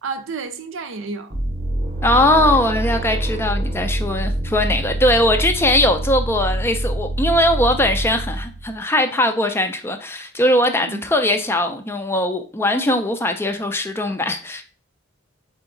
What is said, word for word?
啊，对，星战也有。哦，我大概知道你在说说哪个。对，我之前有做过类似我，因为我本身很很害怕过山车，就是我胆子特别小，就我完全无法接受失重感。